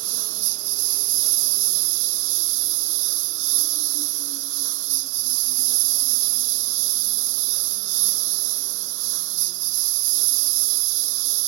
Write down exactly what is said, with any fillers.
(no speech)